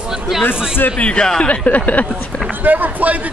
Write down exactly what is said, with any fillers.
The Mississippi guy. He's never played the